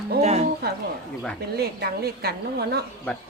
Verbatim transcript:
โอ้ค่ะพ่ออยู่บ้านเป็นเลขดังเลขกันเนาะเนาะบัด